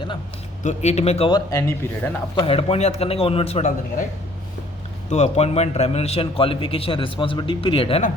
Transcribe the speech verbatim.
है ना। तो इट में कवर एनी पीरियड, है ना। आपको हेड पॉइंट याद करने का वन मिनट्स में डाल देंगे, राइट। तो appointment, remuneration, qualification, responsibility, period, है ना।